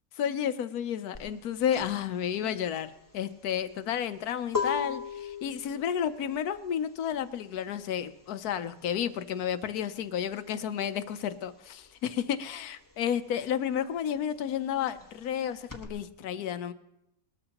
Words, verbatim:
Soy esa, soy esa. Entonces, ah, me iba a llorar. Este, total, entramos y tal. Y si supiera que los primeros minutos de la película, no sé, o sea, los que vi, porque me había perdido cinco, yo creo que eso me desconcertó. Este, los primeros como diez minutos yo andaba re, o sea, como que distraída, ¿no?